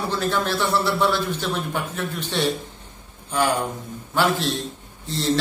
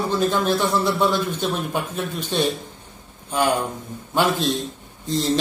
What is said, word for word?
ఇంకా మిగతా సందర్భాల్లో చూస్తే కొంచెం పక్కకి చూస్తే మనకి ఈ